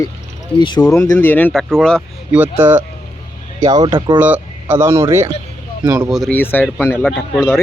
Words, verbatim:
ಈ ಶೋರೂಮ್ದಿಂದ ಏನೇನು ಟ್ರ್ಯಾಕ್ಟರ್ಗಳು ಇವತ್ತು ಯಾವ ಟ್ರ್ಯಾಕ್ಟರ್ಗಳು ಅದಾವೆ ನೋಡ್ರಿ. ನೋಡ್ಬೋದು ರೀ ಈ ಸೈಡ್ ಪನ್ ಎಲ್ಲ ಟ್ರ್ಯಾಕ್ಟರ್ ಅದಾವೆ ರೀ.